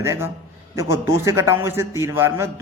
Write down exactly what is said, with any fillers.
जाएगा। देखो दो से घटाऊंगा इसे तीन बार में,